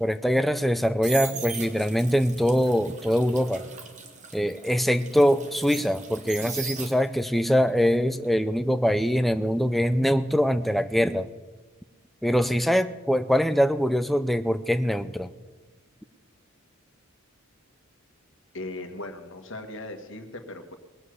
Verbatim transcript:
Pero esta guerra se desarrolla pues literalmente en todo, toda Europa, eh, excepto Suiza, porque yo no sé si tú sabes que Suiza es el único país en el mundo que es neutro ante la guerra. Pero sí sabes cu- cuál es el dato curioso de por qué es neutro. Eh, bueno, no sabría decirte, pero pues